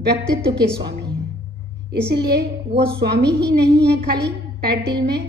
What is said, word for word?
व्यक्तित्व के स्वामी हैं। इसलिए वो स्वामी ही नहीं है खाली टाइटल में,